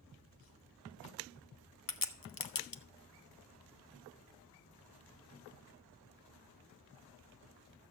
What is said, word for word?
(no speech)